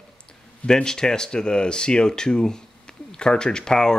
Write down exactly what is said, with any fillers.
bench test of the C O two cartridge power.